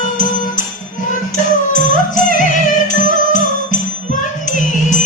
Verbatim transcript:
(no speech)